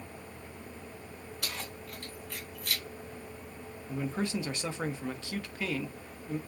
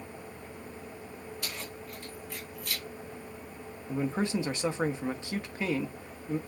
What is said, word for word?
And when persons are suffering from acute pain,